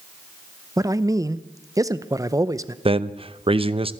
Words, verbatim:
What I mean isn't what I've always meant. Then, raising this